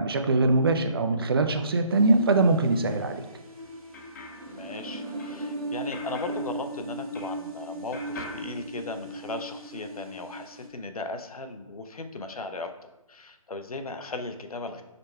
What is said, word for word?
بشكل غير مباشر أو من خلال شخصية تانية، فده ممكن يسهّل عليك. ماشي. يعني أنا برضه جرّبت إن أنا أكتب عن موقف تقيل كده من خلال شخصية تانية، وحسيت إن ده أسهل وفهمت مشاعري أكتر. طب إزاي بقى أخلّي الكتابة